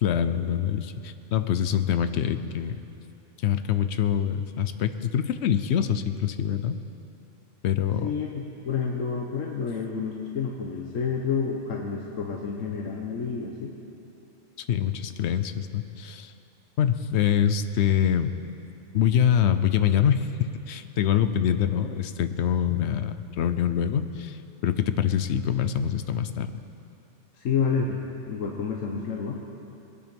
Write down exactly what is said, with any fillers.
Claro, la religión. No, pues es un tema que, que, que abarca muchos aspectos, creo que religiosos inclusive, ¿no? Pero, Sí, porque, por ejemplo, por ejemplo, hay algunos pues, que no comen cerdo o carnes rojas en general y así. sí, muchas creencias, ¿no? Bueno, este, voy a, voy a bañarme. Tengo algo pendiente, ¿no? Este, tengo una reunión luego. Pero ¿qué te parece si conversamos esto más tarde? Sí, vale. Igual conversamos luego. ¿Va?